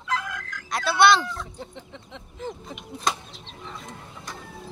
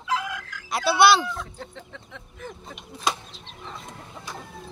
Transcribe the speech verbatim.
Ato bang.